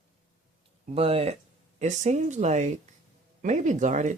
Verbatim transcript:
But it seems like maybe guarded